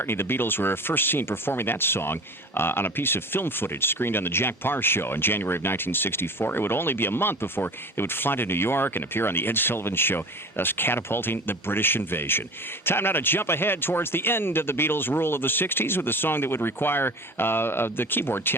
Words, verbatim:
The Beatles were first seen performing that song uh, on a piece of film footage screened on the Jack Paar Show in January of nineteen sixty-four. It would only be a month before they would fly to New York and appear on the Ed Sullivan Show, thus catapulting the British invasion. Time now to jump ahead towards the end of the Beatles' rule of the sixties with a song that would require uh, the keyboard